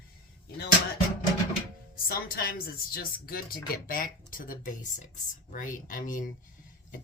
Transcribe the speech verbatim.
You know what? Sometimes it's just good to get back to the basics, right? I mean,